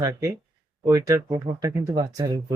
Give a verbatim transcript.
থাকে ওইটার প্রভাবটা কিন্তু বাচ্চার উপর